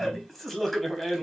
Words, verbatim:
He's just looking around.